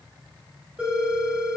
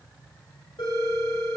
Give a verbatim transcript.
(no speech)